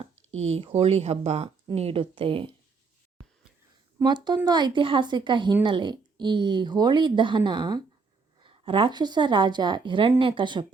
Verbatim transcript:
ಈ ಹೋಳಿ ಹಬ್ಬ ನೀಡುತ್ತೆ. ಮತ್ತೊಂದು ಐತಿಹಾಸಿಕ ಹಿನ್ನೆಲೆ, ಈ ಹೋಳಿ ದಹನ ರಾಕ್ಷಸ ರಾಜ ಹಿರಣ್ಯಕಶಿಪು